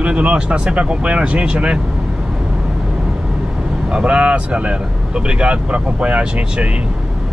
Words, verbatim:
Grande do Norte, tá sempre acompanhando a gente, né? Um abraço, galera. Muito obrigado por acompanhar a gente aí.